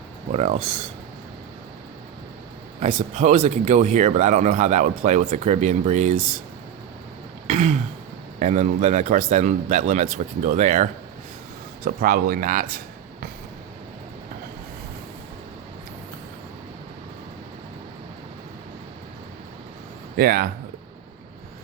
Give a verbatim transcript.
What else? I suppose it could go here, but I don't know how that would play with the Caribbean breeze. And then, then of course, then that limits what can go there. So probably not. Yeah.